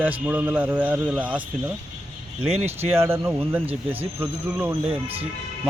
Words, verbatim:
dash మూడు వందల అరవై ఆరు వేల ఆస్తిలో లేని స్టే ఆర్డర్ను ఉందని చెప్పేసి ప్రొద్దుటూరులో ఉండే ఎంసీ